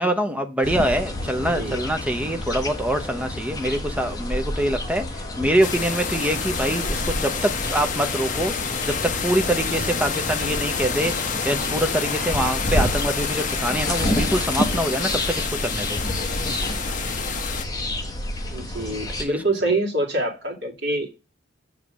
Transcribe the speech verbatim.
मैं बताऊं अब बढ़िया है, चलना चलना चाहिए, ये थोड़ा बहुत और चलना चाहिए। मेरे को मेरे को तो ये लगता है, मेरे ओपिनियन में तो ये कि भाई इसको जब तक आप मत रोको, जब तक पूरी तरीके से पाकिस्तान ये नहीं कह दे या पूरा तरीके से वहाँ पे आतंकवादियों के जो ठिकाने हैं ना वो बिल्कुल समाप्त ना हो जाए ना, तब तक इसको चलने दो। बिल्कुल सही सोच है आपका, क्योंकि